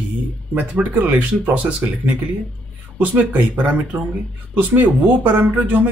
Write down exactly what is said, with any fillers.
mathematical relation process को लिखने के लिए उसमें कई पैरामीटर होंगे, तो उसमें वो पैरामीटर जो हमें